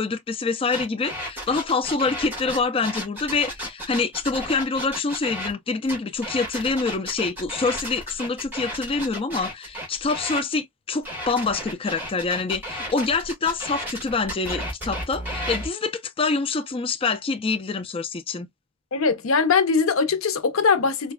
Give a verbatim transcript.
öldürtmesi vesaire gibi daha falsolu hareketleri var bence burada ve hani kitap okuyan biri olarak şunu söyleyebilirim. Dediğim gibi çok iyi hatırlayamıyorum şey bu Cersei kısımda çok iyi hatırlayamıyorum ama kitap Cersei çok bambaşka bir karakter yani hani o gerçekten saf kötü bence hani, kitapta. Ya dizide bir tık daha yumuşatılmış belki diyebilirim Cersei için. Evet yani ben dizide açıkçası o kadar bahsedip